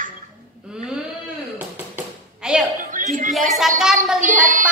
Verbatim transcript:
Hmm. Ayo, dibiasakan melihat